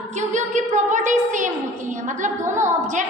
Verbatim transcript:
क्योंकि उनकी properties same होती हैं, मतलब दोनों ऑब्जेक्ट